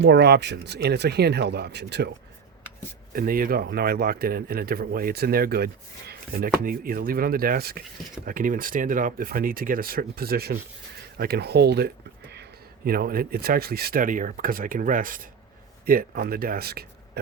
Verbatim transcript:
more options, and it's a handheld option too. And there you go. Now I locked it in, in a different way. It's in there good. And I can either leave it on the desk. I can even stand it up if I need to get a certain position. I can hold it, you know, and it, it's actually steadier because I can rest it on the desk